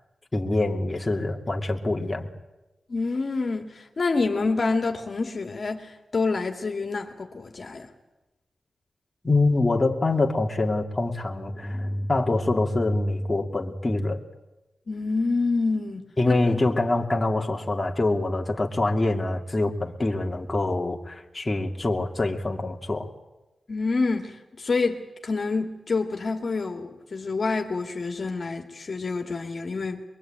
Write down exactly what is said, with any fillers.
体验也是完全不一样的。嗯，那你们班的同学都来自于哪个国家呀？嗯，我的班的同学呢，通常大多数都是美国本地人，嗯，因为就刚刚刚刚我所说的，就我的这个专业呢，只有本地人能够去做这一份工作。嗯，所以可能就不太会有就是外国学生来学这个专业了，因为